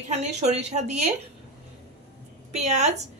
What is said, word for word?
এখানে সরিষা দিয়ে পেঁয়াজ